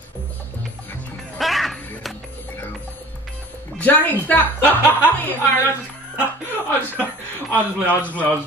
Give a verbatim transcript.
Jaheim, stop. All right, I'll just, I'll just, I'll just play. I'll just play. I'll just